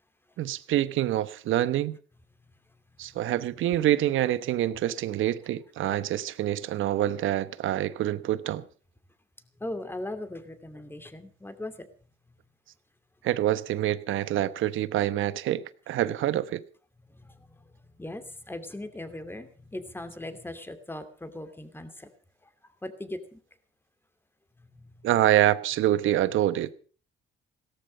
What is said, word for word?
And speaking of learning, so have you been reading anything interesting lately? I just finished a novel that I couldn't put down. Oh, I love a good recommendation. What was it? It was The Midnight Library by Matt Haig. Have you heard of it? Yes, I've seen it everywhere. It sounds like such a thought provoking concept. What did you think? I absolutely adored it.